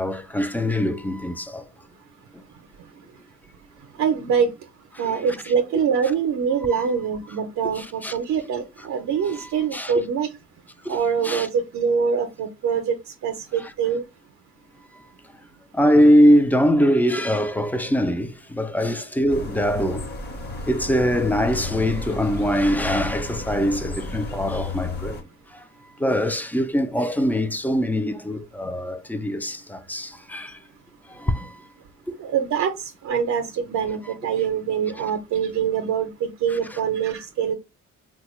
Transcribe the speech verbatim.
constantly looking things up. I bet uh, it's like a learning new language, but uh, for computer. Uh, do you still code much, or was it more of a project-specific thing? I don't do it uh, professionally, but I still dabble. It's a nice way to unwind and exercise a different part of my brain. Plus, you can automate so many little uh, tedious tasks. Uh, That's fantastic benefit. I have been uh, thinking about picking up a new skill.